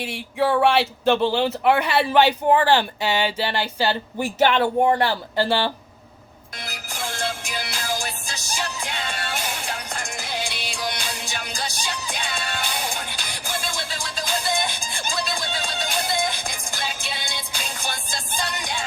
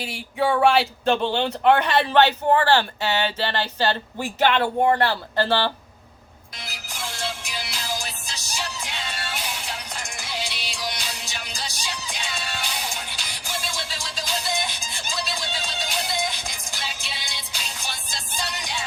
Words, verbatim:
You're right, the balloons are heading right for them. And then I said, we gotta warn them. And uh... we pull up, you know it's a shutdown. Whip it, whip it, whip it, whip it. Whip it, whip it, whip it, whip it. It's black and it's pink once the sun down.